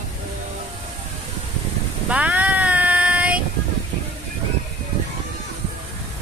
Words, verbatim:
Bye!